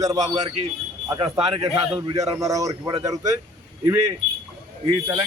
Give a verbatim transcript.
చంద్రబాబు గారికి అక్కడ స్థానిక శాసనసభ్యులు విజయ రమణారావు గారికి ఇవ్వడం జరుగుతుంది. ఇవి ఈ తెలంగాణ